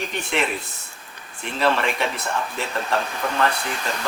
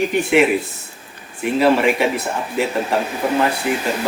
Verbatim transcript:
T V series sehingga mereka bisa update tentang informasi terbaru